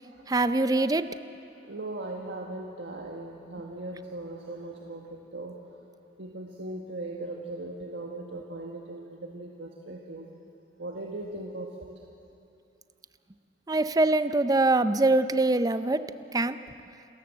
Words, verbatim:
Have you read it? No, I haven't. I have heard so, so much about it, though. People seem to either absolutely love it or find it incredibly frustrating. What did you think of it? I fell into the absolutely love it camp.